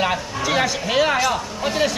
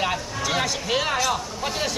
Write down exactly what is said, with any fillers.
啦，这也是虾啊哟，我这个小